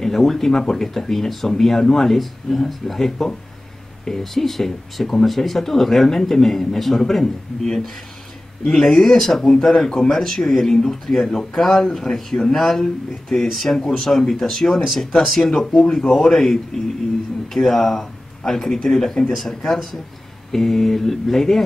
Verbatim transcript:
En la última, porque estas son bianuales, uh-huh. las, las expo, eh, sí, se, se comercializa todo, realmente me, me sorprende. Bien. ¿Y la idea es apuntar al comercio y a la industria local, regional? Este, ¿Se han cursado invitaciones? ¿Se está haciendo público ahora y, y, y queda al criterio de la gente acercarse? Eh, la idea